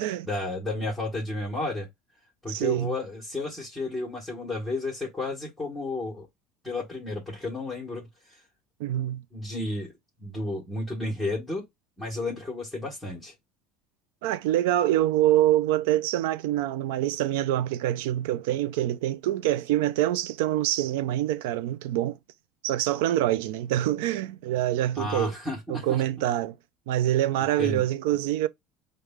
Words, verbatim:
da, da minha falta de memória, porque eu Sim. vou, se eu assistir ele uma segunda vez, vai ser quase como pela primeira, porque eu não lembro Uhum. de do muito do enredo, mas eu lembro que eu gostei bastante. Ah, que legal. Eu vou, vou até adicionar aqui na, numa lista minha do aplicativo que eu tenho, que ele tem tudo que é filme, até uns que estão no cinema ainda, cara, muito bom. Só que só para Android, né? Então já, já fica Ah, aí o comentário. Mas ele é entendo. maravilhoso. Inclusive,